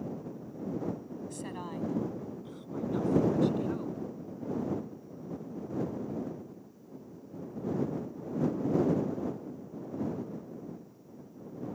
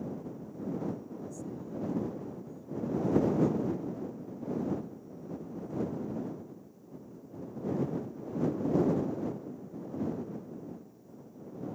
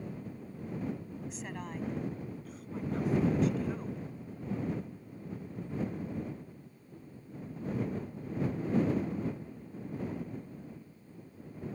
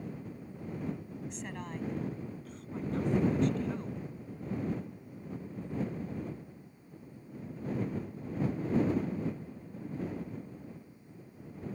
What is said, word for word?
said I. Might not feel much at home.